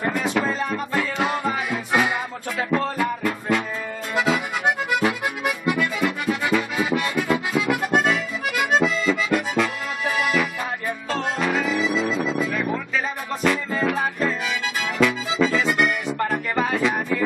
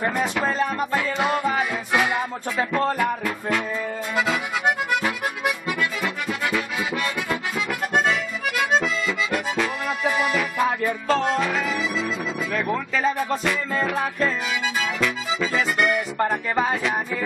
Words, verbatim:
En la escuela más fallero Valenzuela, mucho tiempo la rifé. Uno te pone Javier Torres, pregúntele a Blanco si me raje. Y esto es para que vayan y